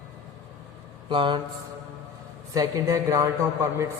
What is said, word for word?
Plants. Second है grant of permits